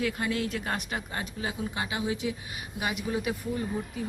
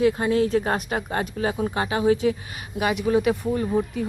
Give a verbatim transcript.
এখানে এই যে গাছটা গাছগুলো এখন কাটা হয়েছে, গাছগুলোতে ফুল ভর্তি